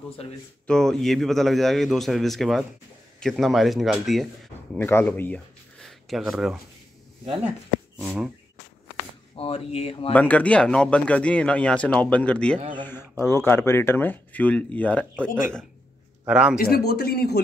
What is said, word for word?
दो सर्विस, तो ये भी पता लग जाएगा कि दो सर्विस के बाद कितना माइलेज निकालती है। निकालो भैया, क्या कर रहे हो? गाना और ये हमारा बंद कर दिया, नॉब बंद कर दी, यहाँ से नॉब बंद कर दिया और वो कार्बोरेटर में फ्यूल जा रहा है आराम से। इसने बोतल ही नहीं खोली।